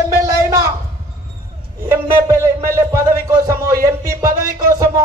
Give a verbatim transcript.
MLA అయినా MLA MLA పదవి కోసమో ఎంపీ పదవి కోసమో